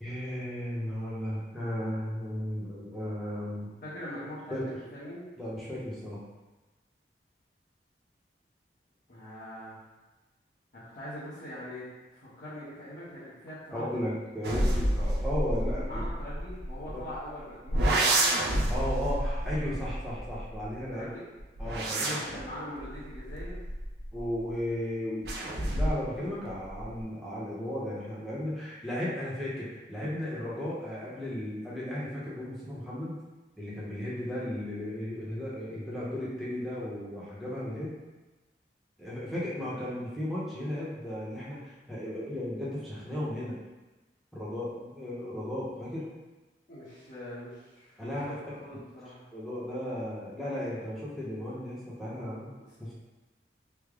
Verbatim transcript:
إيه اللي اقول لك آه، آه، فاكر لما محمود حاتم كان فاكر. فيها مين؟ لا مش فاكر الصراحة. آه. انا كنت عايزك بس يعني تفكرني، تقريبا كان فيها اقول لك الترجي. اه آه، لا كان معانا الترجي وهو طلع اول مجموعة. اه اه ايوه صح صح صح بعدين لعب. الترجي اه كان معانا مولودية الجزائر. و و- لا انا بكلمك عن عن الادوار، يعني احنا لعبنا لعب انا فاكر لعبنا الرجاء آه، قبل ال... قبل الاهلي، فاكر جول مصطفى محمد اللي كان بالهيد ده، اللي, اللي, ده اللي طلع الدور التاني ده وراح جابها بالهيد. فاكر ما هو كان في ماتش هنا يد اللي احنا يعني بجد فشخناهم هنا. الرجاء آه، الرجاء فاكر. مش مش مش لا لا فاكره فاكر خالص ماتش بصراحة. الرجاء ده. لا لا انت لو شفت الاجوان دي اصلا بتاعتها صفر.